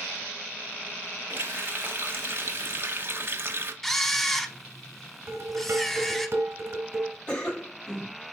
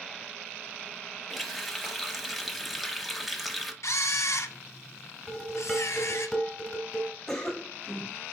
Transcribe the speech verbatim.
(no speech)